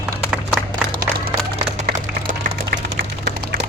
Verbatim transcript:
(no speech)